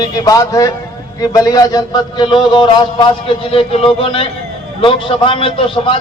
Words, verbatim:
की बात है कि बलिया जनपद के लोग और आसपास के जिले के लोगों ने लोकसभा में तो समाज